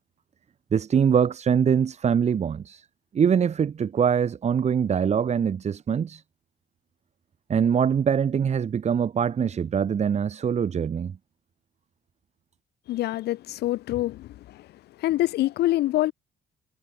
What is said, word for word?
This teamwork strengthens family bonds, even if it requires ongoing dialogue and adjustments. And modern parenting has become a partnership rather than a solo journey. Yeah, that's so true. And this equal involvement